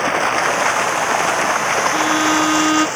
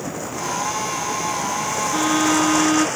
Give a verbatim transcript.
(no speech)